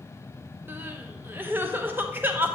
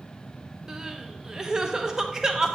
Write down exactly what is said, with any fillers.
(no speech)